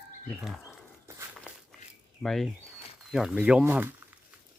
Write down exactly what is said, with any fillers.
นี่ก็ใบหยอดมะยมครับ